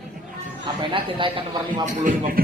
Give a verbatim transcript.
Ngapain aja naikkan nomor lima puluh lima puluh.